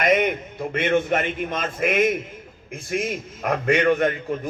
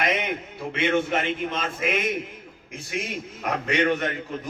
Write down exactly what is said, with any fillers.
आए तो बेरोजगारी की मार से इसी बेरोजगारी को